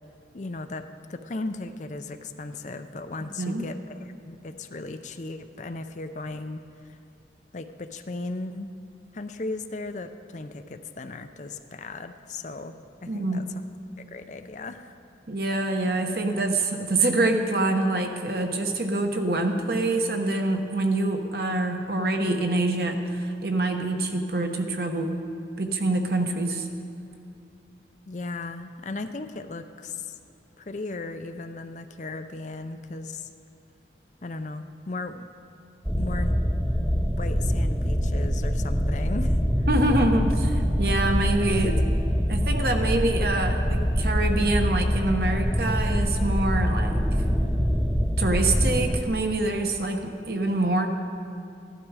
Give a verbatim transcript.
you know, the, the plane ticket is expensive, but once mm-hmm. you get there, it's really cheap. And if you're going like between countries there, the plane tickets then aren't as bad. So I think mm-hmm. that's a great idea. Yeah, yeah, I think that's that's a great plan, like uh, just to go to one place, and then when you are already in Asia, it might be cheaper to travel between the countries. Yeah, and I think it looks prettier even than the Caribbean, because, I don't know, more, more white sand beaches or something. Yeah, maybe, I think that maybe uh, Caribbean, like in America, is more like touristic. Maybe there's like even more